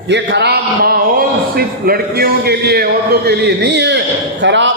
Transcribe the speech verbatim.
ये खराब माहौल सिर्फ लड़कियों के लिए, औरतों के लिए नहीं है। खराब